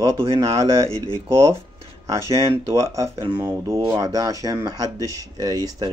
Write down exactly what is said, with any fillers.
اضغطوا هنا على الإيقاف عشان توقف الموضوع ده عشان محدش يستغل.